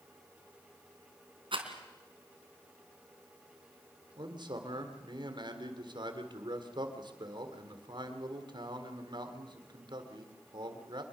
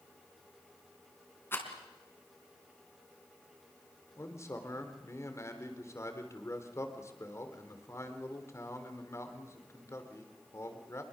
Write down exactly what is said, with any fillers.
One summer, me and Andy decided to rest up a spell in the fine little town in the mountains of Kentucky called Rapp